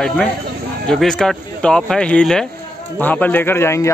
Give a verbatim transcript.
Side में जो भी इसका टॉप है, हील है, वहाँ पर लेकर जाएंगे।